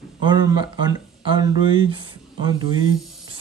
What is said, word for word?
on my on Android Android